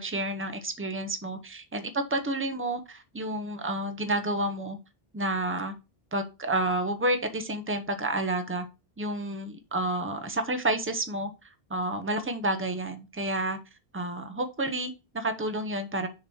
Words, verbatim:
share ng experience mo and ipagpatuloy mo yung, ah, ginagawa mo na pag, ah, wo-work at the same time pag-aalaga. Yung, ah, sacrifices mo, ah, malaking bagay 'yan. Kaya, ah, hopefully nakatulong 'yun para